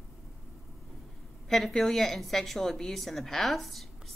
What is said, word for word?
Pedophilia and sexual abuse in the past.